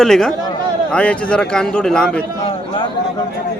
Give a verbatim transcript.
का? हा याचे जरा कान थोडे लांब आहेत.